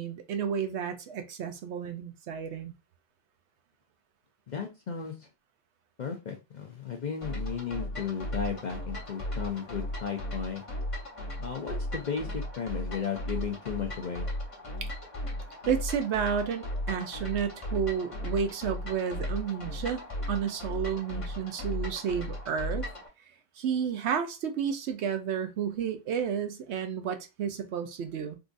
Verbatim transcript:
in a way that's accessible and exciting. That sounds perfect. You know. I've been meaning to dive back into some good sci-fi. Uh, what's the basic premise without giving too much away? It's about an astronaut who wakes up with amnesia on a solo mission to save Earth. He has to piece together who he is and what he's supposed to do.